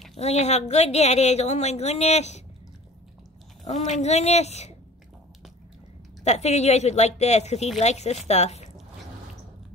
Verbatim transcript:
Look at how good that is. Oh my goodness. Oh my goodness. But I figured you guys would like this because he likes this stuff.